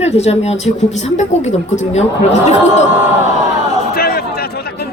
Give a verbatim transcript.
되자면 제 곡이 삼백 곡이 넘거든요. 그래가지고